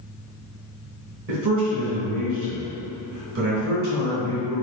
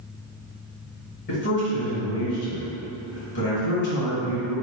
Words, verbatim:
At first it enraged him, but after a time he grew